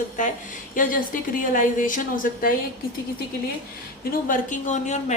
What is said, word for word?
सकता है या जस्ट एक रियलाइजेशन हो सकता है। ये किसी किसी के लिए you know working on your